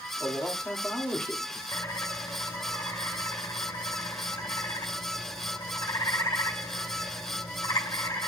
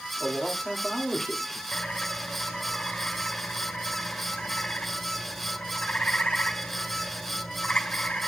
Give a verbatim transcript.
a lost anthology.